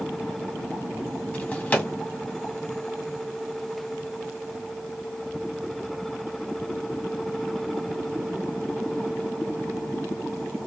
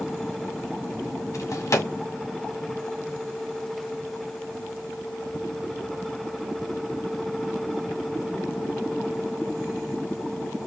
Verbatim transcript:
(no speech)